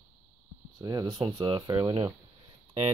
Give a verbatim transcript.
So yeah, this one's uh, fairly new.